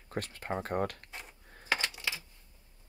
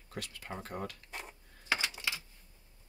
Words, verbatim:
Christmas paracord.